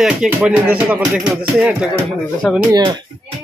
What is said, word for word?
cake बनिँदैछ, तपाईँ देख्नुहुँदैछ यहाँ decoration हुँदैछ भने यहाँ